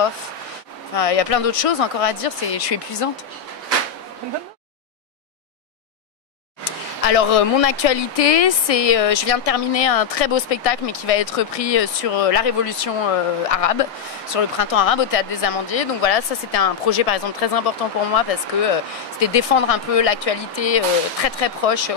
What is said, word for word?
Enfin, il y a plein d'autres choses encore à dire, je suis épuisante. Alors euh, mon actualité, c'est euh, je viens de terminer un très beau spectacle mais qui va être repris euh, sur euh, la révolution euh, arabe, sur le printemps arabe au Théâtre des Amandiers. Donc voilà, ça c'était un projet par exemple très important pour moi parce que euh, c'était défendre un peu l'actualité euh, très très proche.